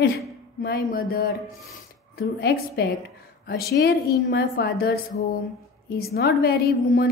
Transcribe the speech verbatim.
my mother to expect a share in my father's home is not very womanly.